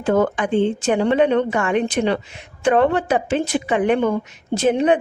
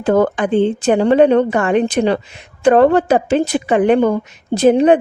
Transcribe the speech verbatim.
తో అది జనములను గాలించును. త్రోవ తప్పించు కళ్ళెము జనుల